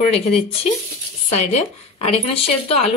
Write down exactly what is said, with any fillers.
করে রেখে দিচ্ছি সাইডে। আর এখানে সেদ্ধ আলু